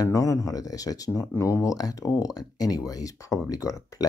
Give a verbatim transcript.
and not on holiday, so it's not normal at all. And anyway, he's probably got a plan.